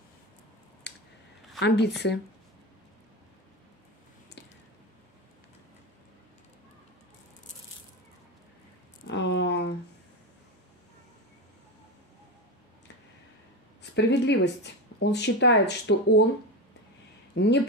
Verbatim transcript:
Амбиции. Справедливость. Он считает, что он не